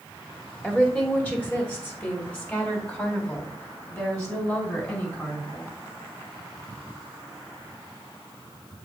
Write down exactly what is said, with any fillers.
Everything which exists being the scattered carnival, there is no longer any carnival.